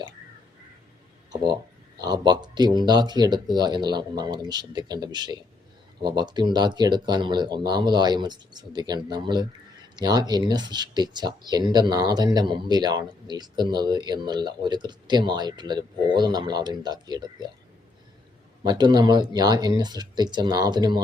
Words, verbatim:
അപ്പോൾ ആ ഭക്തി ഉണ്ടാക്കിയെടുക്കുക എന്നുള്ളതാണ് ഒന്നാമത് നമ്മൾ ശ്രദ്ധിക്കേണ്ട വിഷയം. അപ്പോൾ ഭക്തി ഉണ്ടാക്കിയെടുക്കാൻ നമ്മൾ ഒന്നാമതായി നമ്മൾ ശ്രദ്ധിക്കേണ്ടത്, നമ്മൾ ഞാൻ എന്നെ സൃഷ്ടിച്ച എൻ്റെ നാഥൻ്റെ മുമ്പിലാണ് നിൽക്കുന്നത് എന്നുള്ള ഒരു കൃത്യമായിട്ടുള്ളൊരു ബോധം നമ്മൾ ആദ്യം ഉണ്ടാക്കിയെടുക്കുക. മറ്റൊന്ന്, നമ്മൾ ഞാൻ എന്നെ സൃഷ്ടിച്ച നാഥനുമായി